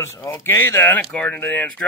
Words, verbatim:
Okay then, according to the instructions.